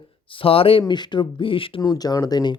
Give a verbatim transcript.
ਸਾਰੇ mister beast ਨੂੰ ਜਾਣਦੇ ਨੇ।